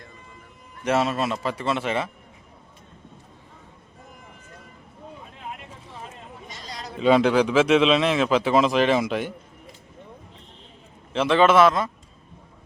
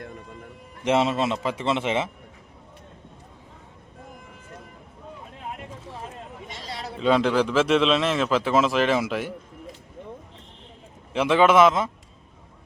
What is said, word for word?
దేవనకొండ పత్తికొండ సైడా? ఇలాంటి పెద్ద పెద్ద ఎద్దులన్నీ ఇంకా పత్తికొండ సైడే ఉంటాయి. ఎంత కొడతారు?